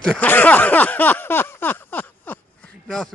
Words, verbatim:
Nothing.